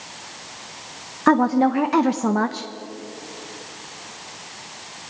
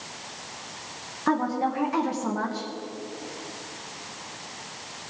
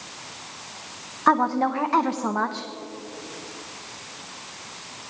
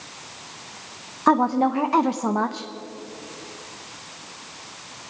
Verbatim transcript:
I want to know her ever so much.